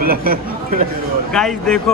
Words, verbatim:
guys देखो